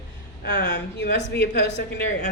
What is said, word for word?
Um, you must be a post-secondary